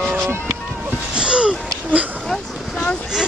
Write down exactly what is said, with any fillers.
Was?